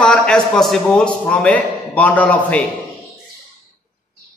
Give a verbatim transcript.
far as possible from a bundle of hay.